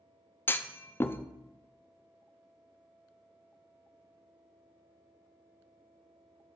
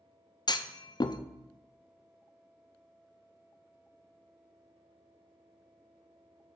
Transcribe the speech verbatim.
(no speech)